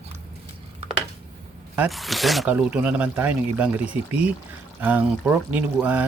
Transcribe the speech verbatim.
At ito, nakaluto na naman tayo ng ibang recipe, ang pork dinuguan